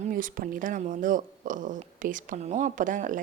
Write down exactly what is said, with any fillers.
Use பண்ணி தான் நம்ம வந்து பேஸ்ட் பண்ணணும். அப்போ தான்